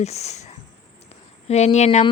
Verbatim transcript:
when a number